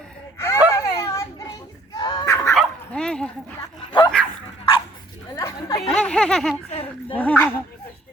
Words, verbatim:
Wala.